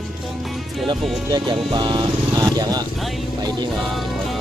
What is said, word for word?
Sila po, kaya kiyang pa, kaya nga, pwede nga.